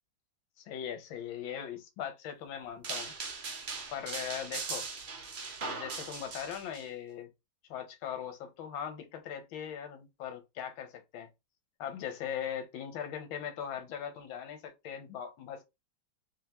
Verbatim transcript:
सही है, सही है, ये इस बात से तो मैं मानता हूँ। पर अ, देखो, जैसे तुम बता रहे हो ना ये शौच का और वो सब, तो हाँ दिक्कत रहती है यार, पर क्या कर सकते हैं। अब जैसे तीन चार घंटे में तो हर जगह तुम जा नहीं सकते, ब- बस